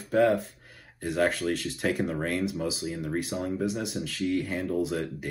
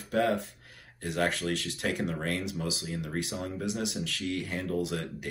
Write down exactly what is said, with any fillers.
Beth is actually, she's taken the reins mostly in the reselling business, and she handles it